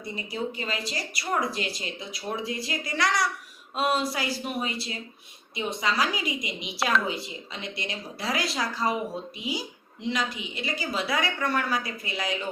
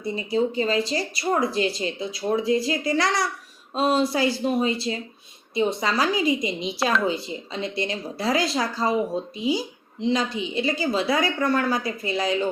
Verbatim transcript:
તેને કેવું કહેવાય છે? છોડ જે છે. તો છોડ જે છે તે નાના સાઈઝનો હોય છે. તેઓ સામાન્ય રીતે નીચા હોય છે અને તેને વધારે શાખાઓ હોતી નથી, એટલે કે વધારે પ્રમાણમાં તે ફેલાયેલો